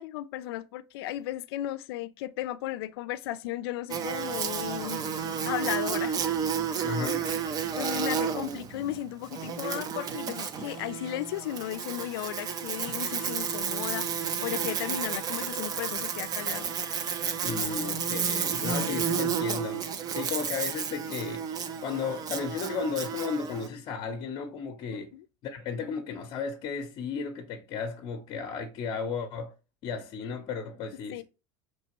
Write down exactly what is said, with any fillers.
con personas porque hay veces que no sé qué tema poner de conversación, yo no sé cómo habladora. Entonces me hace complico y me siento un poquito incómoda porque hay veces que hay silencios y uno dice, no, y ahora qué digo, si se incomoda, o ya quiere terminar la conversación y por eso se queda callado. No, sí, sí, entiendo. Sí, como que a veces de que cuando, también siento que cuando es como cuando conoces a alguien, ¿no? Como que de repente como que no sabes qué decir o que te quedas como que, ay, ¿qué hago? Y así, ¿no? Pero pues sí, Sí.